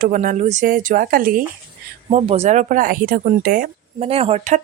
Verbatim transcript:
ব্লগটো বনালোঁ যে যোৱাকালি মই বজাৰৰ পৰা আহি থাকোঁতে মানে হঠাৎ